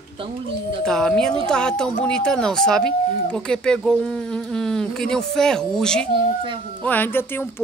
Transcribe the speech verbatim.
Tão linda. Tá, a minha não tava tão bonita não, sabe? Uhum. Porque pegou um, um, um que nem um ferrugem. Sim, um ferrugem. Olha, ainda tem um pouco.